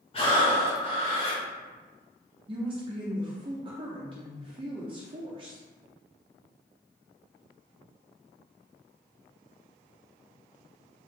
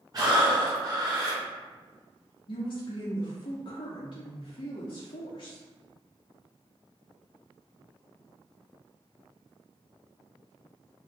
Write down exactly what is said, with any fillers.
You must be in the full current and feel its force.